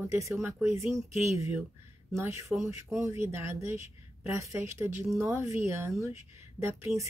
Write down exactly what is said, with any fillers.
Aconteceu uma coisa incrível. Nós fomos convidadas para a festa de nove anos da princesa